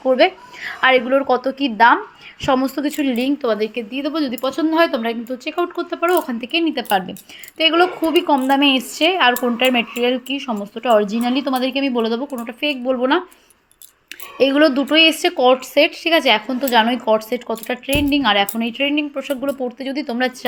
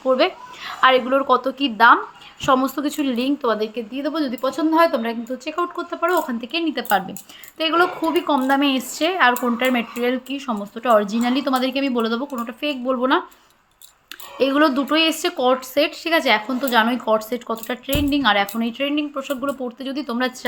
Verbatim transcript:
করবে। আর এগুলোর কত কি দাম সমস্ত কিছুর লিঙ্ক তোমাদেরকে দিয়ে দেবো, যদি পছন্দ হয় তোমরা কিন্তু চেক আউট করতে পারো, ওখান থেকে নিতে পারবে। তো এগুলো খুবই কম দামে এসছে, আর কোনটার ম্যাটেরিয়াল কি সমস্তটা অরিজিনালি তোমাদেরকে আমি বলে দেবো, কোনোটা ফেক বলবো না। এগুলো দুটোই এসছে কট সেট, ঠিক আছে। এখন তো জানোই কট সেট কতটা ট্রেন্ডিং, আর এখন এই ট্রেন্ডিং পোশাকগুলো পরতে যদি তোমরা